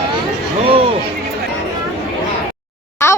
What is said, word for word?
हो